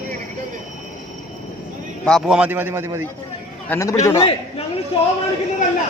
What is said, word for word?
ബാബു മതി മതി മതി മതി എന്നൊന്ന് പിടിച്ചോട്ടോ.